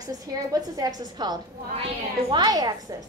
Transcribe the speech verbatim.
Axis here. What's this axis called? Y-axis. The y-axis.